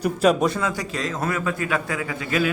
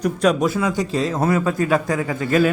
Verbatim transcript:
চুপচাপ বসে না থেকে হোমিওপ্যাথি ডাক্তারের কাছে গেলেন।